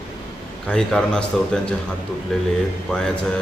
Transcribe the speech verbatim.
काही कारणास्तव त्यांचे हात तुटलेले आहेत, पायाचं